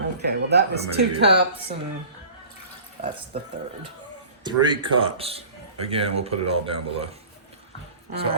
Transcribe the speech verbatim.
Okay, well that was two cups, and that's the third. Three cups. Again, we'll put it all down below. All so right.